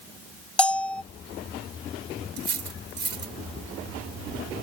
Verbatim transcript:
(no speech)